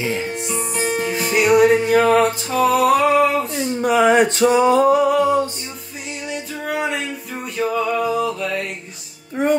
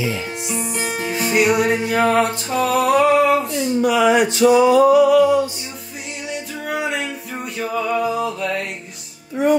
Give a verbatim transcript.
Yes. You feel it in your toes. In my toes. You feel it running through your legs. Through